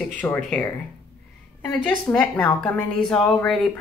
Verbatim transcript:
short hair. And I just met Malcolm, and he's already